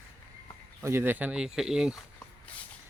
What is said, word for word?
ওই যে দেখেন এই